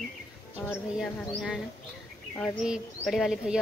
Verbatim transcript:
और भैया भाभी यहाँ हैं और भी बड़े वाले भैया